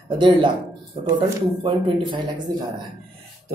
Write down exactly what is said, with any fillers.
डेढ़ लाख, तो total two point twenty five lakh दिखा रहा है।